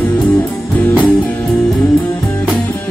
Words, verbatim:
(no speech)